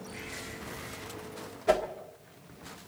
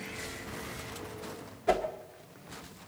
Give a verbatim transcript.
(no speech)